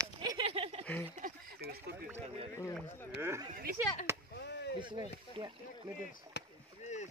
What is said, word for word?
Bisa. Bisa ya, medium.